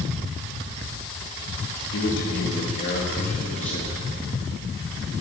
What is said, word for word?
He looked at me with an air of confusion and said,